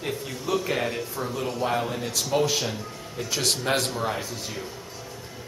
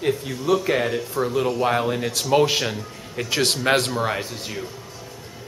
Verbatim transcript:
If you look at it for a little while in its motion, it just mesmerizes you.